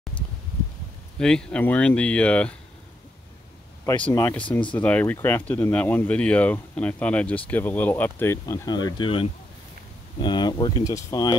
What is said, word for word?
Hey, I'm wearing the uh, bison moccasins that I recrafted in that one video, and I thought I'd just give a little update on how they're doing. Uh, working just fine.